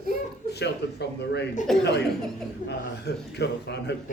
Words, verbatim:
sheltered from the rain. Elliot, uh, go on.